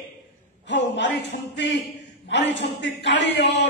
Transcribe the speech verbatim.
हौ मारिछन्ति मारिछन्ति काली और